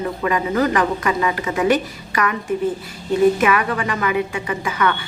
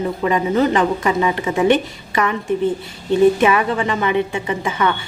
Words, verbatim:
ಕೂಡ ನಾವು ಕರ್ನಾಟಕದಲ್ಲಿ ಕಾಣ್ತೀವಿ. ಇಲ್ಲಿ ತ್ಯಾಗವನ್ನು ಮಾಡಿರ್ತಕ್ಕಂತಹ